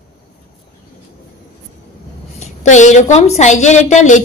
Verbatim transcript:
তো এরকম সাইজের একটা